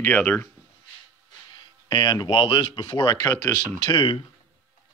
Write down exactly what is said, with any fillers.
together. And while this, before I cut this in two,